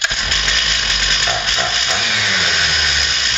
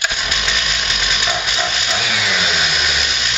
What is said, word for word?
(no speech)